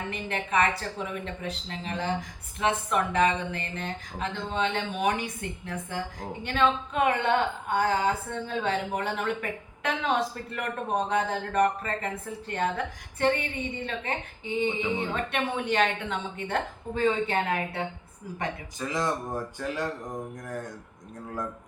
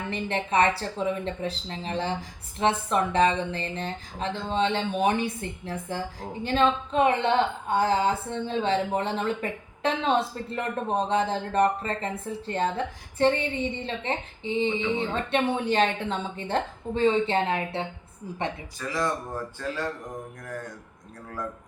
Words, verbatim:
കണ്ണിൻ്റെ കാഴ്ചക്കുറവിൻ്റെ പ്രശ്നങ്ങൾ, സ്ട്രെസ് ഉണ്ടാകുന്നതിന്, അതുപോലെ മോർണിംഗ് സിക്നസ്, ഇങ്ങനെയൊക്കെ ഉള്ള അസുഖങ്ങൾ വരുമ്പോൾ നമ്മൾ പെട്ടെന്ന് ഹോസ്പിറ്റലിലോട്ട് പോകാതെ ഒരു ഡോക്ടറെ കൺസൾട്ട് ചെയ്യാതെ ചെറിയ രീതിയിലൊക്കെ ഈ ഒറ്റമൂലിയായിട്ട് നമുക്കിത് ഉപയോഗിക്കാനായിട്ട് പറ്റും. ചില ചില ഇങ്ങനെ ഇങ്ങനെയുള്ള